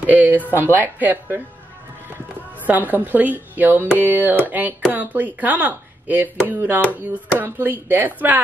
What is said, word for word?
is some black pepper, some complete. Your meal ain't complete. Come on. If you don't use complete, that's right.